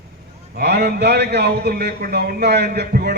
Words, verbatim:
ఆనందానికి అవధులు లేకుండా ఉన్నాయని చెప్పి కూడా